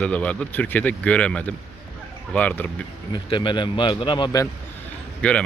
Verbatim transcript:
da vardı. Türkiye'de göremedim. Vardır, muhtemelen vardır ama ben göremedim.